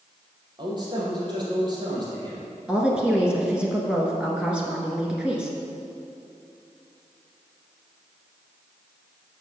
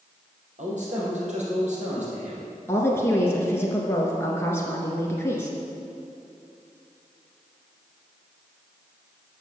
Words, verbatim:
Old stones are just old stones to you? All the periods of physical growth are correspondingly decreased.